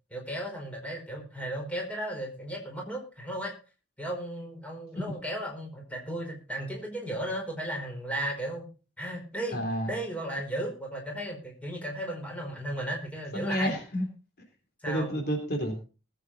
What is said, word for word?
kiểu kéo xong đợt đấy kiểu thề ông kéo cái đó rồi cảm giác là mất nước hẳn luôn á. Kiểu ông ông lúc ông kéo là ông là tôi thằng chính đứng chính giữa nữa, tôi phải là thằng la kiểu à, đi à. đi hoặc là giữ, hoặc là cảm thấy kiểu như cảm thấy bên bển nào mạnh hơn mình á thì cái giữ lại. Sao tôi tôi tôi tưởng